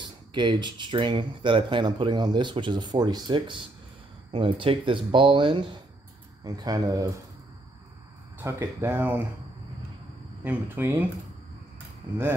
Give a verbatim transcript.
gauge string that I plan on putting on this, which is a forty-six. I'm going to take this ball end and kind of tuck it down in between, and then